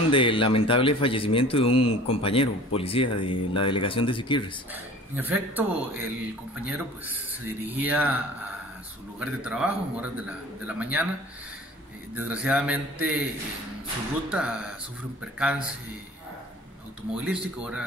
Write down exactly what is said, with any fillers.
Del lamentable fallecimiento de un compañero policía de la delegación de Siquirres. En efecto, el compañero pues se dirigía a su lugar de trabajo en horas de la, de la mañana. Eh, desgraciadamente en su ruta sufre un percance automovilístico. Ahora